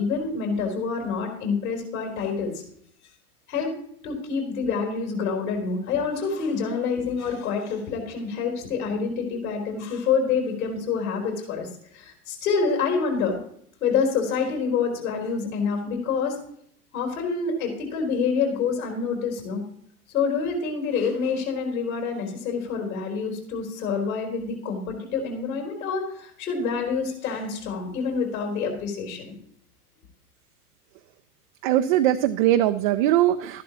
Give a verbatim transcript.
Even mentors who are not impressed by titles help to keep the values grounded more. I also feel journalizing or quiet reflection helps the identity patterns before they become so habits for us. Still, I wonder whether society rewards values enough because often ethical behavior goes unnoticed, no? So, do you think the recognition and reward are necessary for values to survive in the competitive environment, or should values stand strong even without the appreciation? I would say that's a great observe. You know,